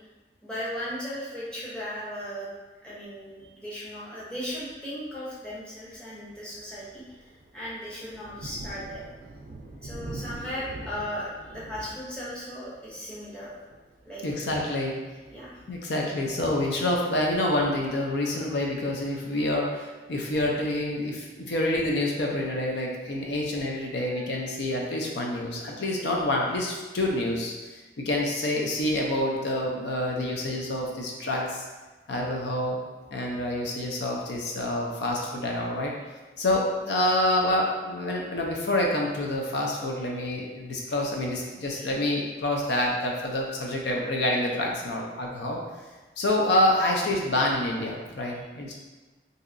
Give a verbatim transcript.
by oneself it should have a, I mean they should not uh, they should think of themselves and the society, and they should not start there. So somewhere uh, the fast foods also is similar, like Exactly. yeah. Exactly. So instead of uh, you know one thing, the reason why, because if we are if we are doing if, if you're reading the newspaper today, like in each and every day we can see at least one news, at least not one, at least two news. We can say see about the uh, the usages of these drugs, alcohol, and uh, usages of this uh, fast food and all, right? So uh, well, when, when, before I come to the fast food, let me disclose. I mean, just just let me close that, that for the subject regarding the drugs and all, alcohol. So uh, actually, it's banned in India, right? It's